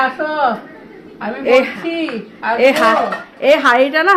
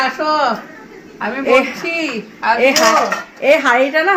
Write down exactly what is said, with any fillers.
আসো, আমি বলছি এই হাড়িটা না